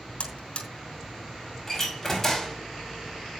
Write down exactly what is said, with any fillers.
(no speech)